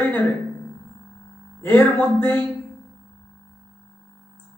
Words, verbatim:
নেবে। এর মধ্যেই